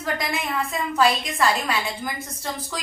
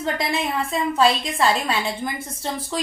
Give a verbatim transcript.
button है, यहाँ से हम फाइल के सारे मैनेजमेंट सिस्टम्स को